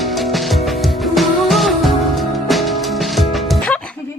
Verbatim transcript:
(no speech)